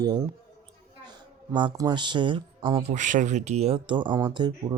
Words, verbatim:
মাঘ মাসের অমাবস্যার ভিডিও। তো আমাদের পুরো